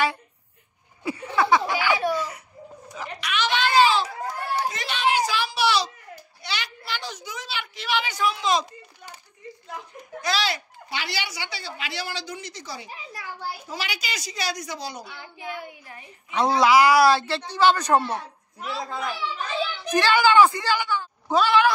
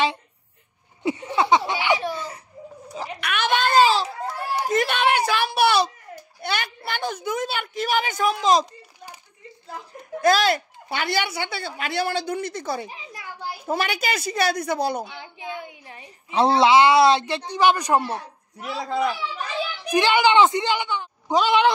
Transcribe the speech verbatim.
আবারও কিভাবে সম্ভব? এক মানুষ দুইবার কিভাবে সম্ভব? এই পারিয়ার সাথে পারিয়া মানে দুর্নীতি করে, তোমারে কে শিখিয়ে দিছে বলো? আল্লাহ, এটা কিভাবে সম্ভব? সিরিয়াল দাঁড়াও, সিরিয়াল দাঁড়াও, ঘরে ঘরে